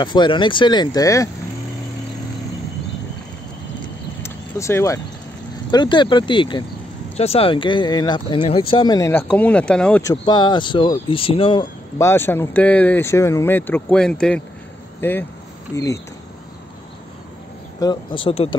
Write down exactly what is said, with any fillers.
Fueron excelentes, ¿eh? Entonces, bueno. Pero ustedes practiquen. Ya saben que en, la, en los exámenes en las comunas están a ocho pasos. Y si no, vayan ustedes, lleven un metro, cuenten, ¿eh? Y listo. Pero nosotros